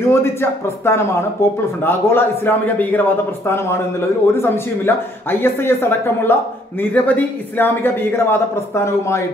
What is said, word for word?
നിരോധിച്ച പ്രസ്ഥാനമാണ് popular front. ആഗോള ഇസ്ലാമിക ഭീകരവാദ പ്രസ്ഥാനമാണ് എന്നുള്ളതിൽ ഒരു സംശയവുമില്ല. ഐ എസ് ഐ എസ് അടക്കമുള്ള നിരവധി ഇസ്ലാമിക ഭീകരവാദ പ്രസ്ഥാനവുമായിട്ട്